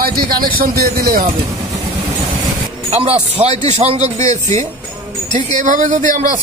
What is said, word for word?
ছয়টি কানেকশন দিয়ে দিলেই হবে। আমরা ছয়টি সংযোগ দিয়েছি, ঠিক এইভাবে যদি আমরা